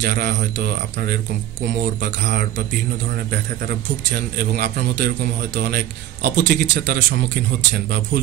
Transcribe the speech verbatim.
যারা হয়তো আপনার এরকম কোমর বা ঘাড় বা বিভিন্ন ধরনের ব্যথায় তারা ভুগছেন এবং আপনার মতো এরকম হয়তো অনেক অপচিকিৎসা তারা সম্মুখীন হচ্ছেন বা ভুল